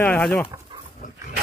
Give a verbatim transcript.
下去吧。